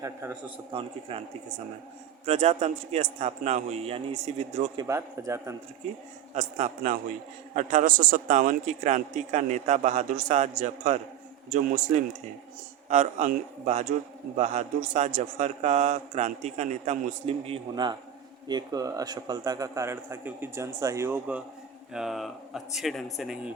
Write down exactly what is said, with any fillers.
अठारह सौ सत्तावन की क्रांति के समय प्रजातंत्र की स्थापना हुई, यानी इसी विद्रोह के बाद प्रजातंत्र की स्थापना हुई। अठारह सौ सत्तावन की क्रांति का नेता बहादुर शाह जफर जो मुस्लिम थे, और बहादुर बहादुर शाह जफर का क्रांति का नेता मुस्लिम भी होना एक असफलता का कारण था, क्योंकि जन सहयोग अच्छे ढंग से नहीं